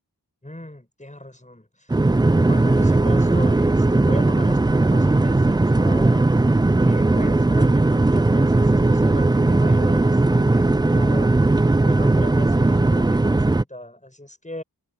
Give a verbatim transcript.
Mm, tienes razón. En ese caso, este, voy a tomar las palabras que me has dicho y voy a desarrollar muchas cosas este sábado que me va a ayudar bastante, porque me lo prometiste y me lo dijiste ahorita. Así es que